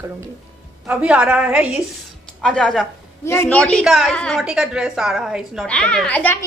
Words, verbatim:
करूंगी। अभी आ रहा है इस आजा आजा इस नोटी का इस नोटी का ड्रेस आ रहा है इस नोटी का ड्रेस